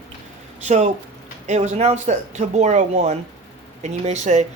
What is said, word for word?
So, it was announced that Tabora won, and you may say,